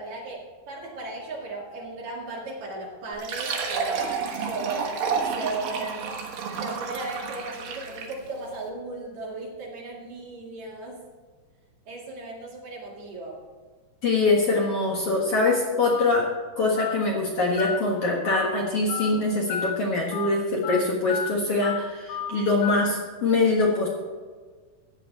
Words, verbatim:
La verdad que parte es para ellos, pero en gran parte es para los padres. Es un evento súper emotivo. Sí, es hermoso. ¿Sabes? Otra cosa que me gustaría contratar, allí sí necesito que me ayudes, el presupuesto sea lo más medido posible.